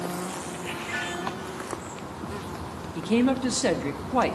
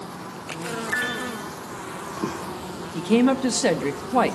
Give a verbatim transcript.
He came up to Cedric twice.